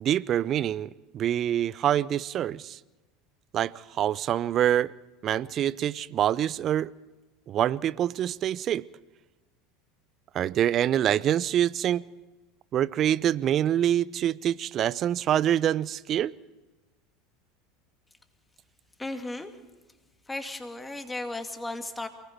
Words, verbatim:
deeper meaning behind these stories, like how some were meant to teach values or warn people to stay safe. Are there any legends you think were created mainly to teach lessons rather than scare? Mm-hmm. For sure, there was one story